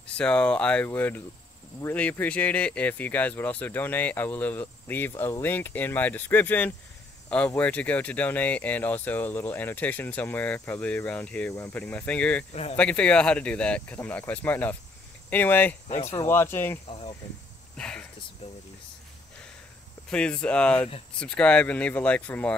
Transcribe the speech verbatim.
So I would really appreciate it if you guys would also donate. I will leave a link in my description of where to go to donate, and also a little annotation somewhere, probably around here where I'm putting my finger, if I can figure out how to do that, because I'm not quite smart enough. Anyway, thanks I'll for help. watching. I'll help him with his disabilities. Please uh, subscribe and leave a like for more.